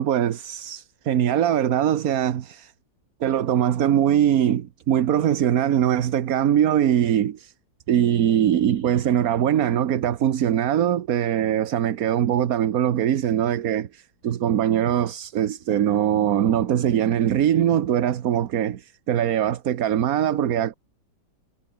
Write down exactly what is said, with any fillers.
Pues genial, la verdad, o sea, te lo tomaste muy, muy profesional, ¿no? Este cambio y, y, y, pues enhorabuena, ¿no? Que te ha funcionado, te, o sea, me quedo un poco también con lo que dices, ¿no? De que tus compañeros, este, no, no te seguían el ritmo, tú eras como que te la llevaste calmada porque ya